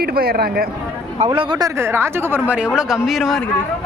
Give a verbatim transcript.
போயிடுறாங்க. அவ்வளோ கூட்டம் இருக்குது. ராஜகோபுரம் பாரு எவ்வளோ கம்பீரமாக இருக்குது.